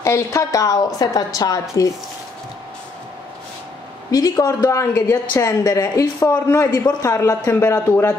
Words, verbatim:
e il cacao setacciati. Vi ricordo anche di accendere il forno e di portarlo a temperatura